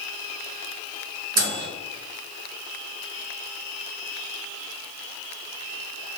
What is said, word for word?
(no speech)